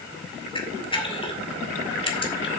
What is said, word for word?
(no speech)